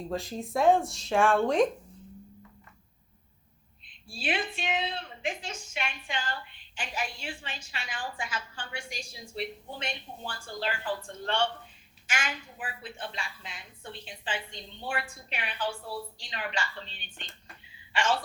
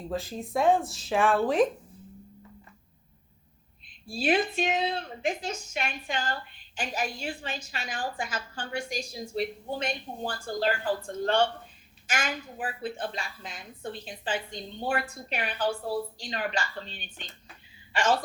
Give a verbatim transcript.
what she says, shall we? YouTube, this is Chantel, and I use my channel to have conversations with women who want to learn how to love and work with a Black man so we can start seeing more two-parent households in our Black community. I also